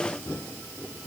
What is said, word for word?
(no speech)